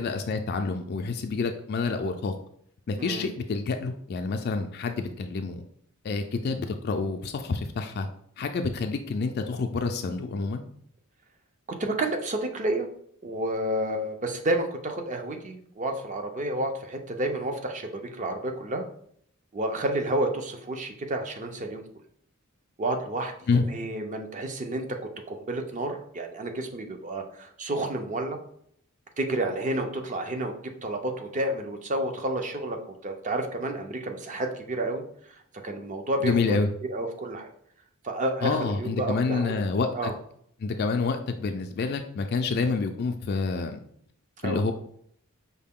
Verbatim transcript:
كده أثناء التعلُّم ويحس بييجي لك ملل أو إرهاق، ما فيش إمم. شيء بتلجأ له؟ يعني مثلًا حد بتكلّمه، آآ كتاب بتقرأه، صفحة بتفتحها، حاجة بتخلّيك إن أنت تخرج برّه الصندوق عمومًا؟ كنت باكلّم صديق ليّا و بس دايمًا كنت آخُد قهوتي وأقعد في العربية وأقعد في حتّة دايمًا وأفتح شبابيك العربية كُلّها وأخلّي الهوا يطُّص في وشّي كده عشان أنسى اليوم كُلّه وأقعد لوحدي إمم. تمامًا، تحس إن أنت كنت قنبلة نار، يعني أنا جسمي بيبقى سُخن مولّع، تجري على هنا وتطلع هنا وتجيب طلبات وتعمل وتسوّي وتخلّص شُغلك وت أنت عارف كمان أمريكا مساحات كبيرة أوي، فكان الموضوع بياخُد جميل وقت أوي. كبير أوي في كل حاجة. فآ آخر آه، اليوم أنت بقى كمان بقهوتي وقتك آه. أنت كمان وقتك بالنسبة لك ما كانش دايمًا بيكون في في اللي أوي. هو